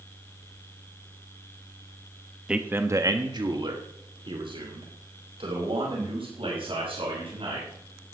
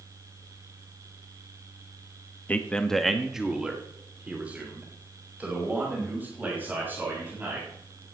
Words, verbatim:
"Take them to any jeweler," he resumed, "to the one in whose place I saw you tonight.